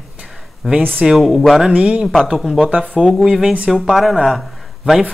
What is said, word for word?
Venceu o Guarani, empatou com o Botafogo e venceu o Paraná. Vai